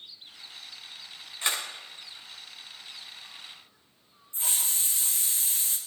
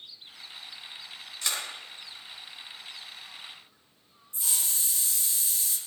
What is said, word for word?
(no speech)